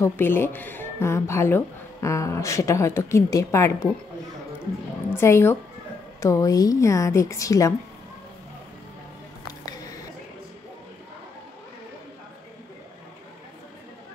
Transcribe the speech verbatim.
পেলে ভালো, সেটা হয়তো কিনতে পারবো। যাই হোক, তো এই দেখছিলাম।